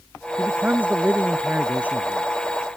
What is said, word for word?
He becomes the living interrogation of life.